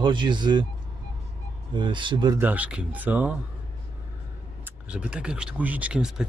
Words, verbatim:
Chodzi z, z szyberdaszkiem, co? Żeby tak jak z guziczkiem specjalnym.